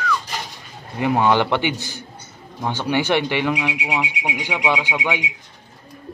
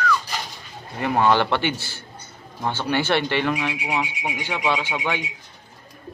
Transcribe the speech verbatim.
Ayan mga kalapatids. Masok na isa. Hintay lang namin pumasok pang isa para sabay.